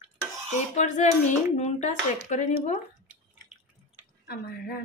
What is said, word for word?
এই পর্যায়ে আমি নুনটা চেক করে নিব। আমার